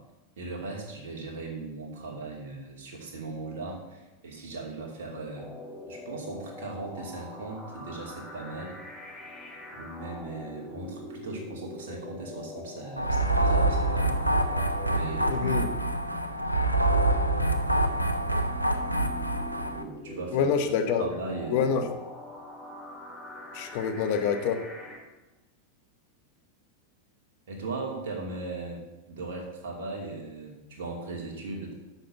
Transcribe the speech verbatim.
Et le reste, je vais gérer mon travail euh, sur ces moments-là. Et si j'arrive à faire, euh, je pense, entre quarante et cinquante, déjà c'est pas mal. Ou même euh, entre, plutôt, je pense, entre cinquante et soixante, ça, c'est faisable, c'est pas mal. Mais Mhm. tu vas Ouais, faire non, je suis du d'accord. travail. Ouais, non, je, je suis complètement d'accord avec toi. Et toi, en termes euh, d'horaire de travail, euh, tu vas entre les études.